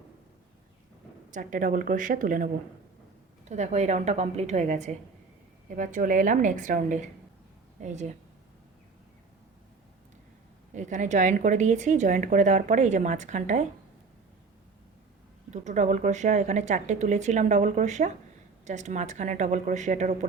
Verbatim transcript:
চারটে double crochet তুলে নেব। তো দেখো এই রাউন্ডটা কমপ্লিট হয়ে গেছে। এবার চলে এলাম নেক্সট রাউন্ডে। এই যে এখানে জয়েন্ট করে দিয়েছি, জয়েন্ট করে দেওয়ার পরে এই যে মাঝখানটায় দুটো ডবল ক্রোশিয়া, এখানে চারটে তুলেছিলাম ডবল ক্রোশিয়া, জাস্ট মাঝখানে ডবল ক্রোশিয়াটার উপর